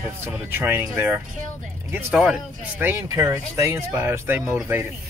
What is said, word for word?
of some of the training there. And get started. Stay encouraged, stay inspired, stay motivated.